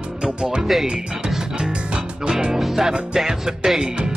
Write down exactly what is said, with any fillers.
No more days, no more Saturday dancing days.